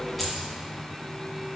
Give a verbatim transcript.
(no speech)